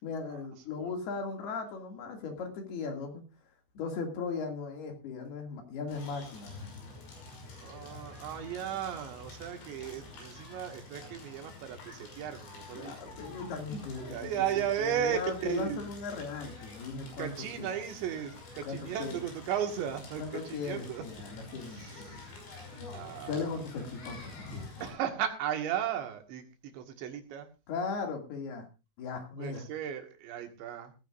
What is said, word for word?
Mira, lo voy a usar un rato nomás, y aparte que ya do- doce Pro ya no es, ya no es, ma- ya no es máquina. Ah, ah, ya, o sea que encima estás que me llamas para presetearme, mejor Ya, dicho. pues, también Ya, que, ya, ya que, ves. ya, que va a ser una real, que dime cuánto, Cachina ahí se cuánto cachineando con quiere, tu causa, cuánto quiere, cachineando. ya, la tiene. Sale con su salchipón. Ah, ya, y, y con su chelita. Claro, pues ya, ya, Puede esa. ser, ahí está.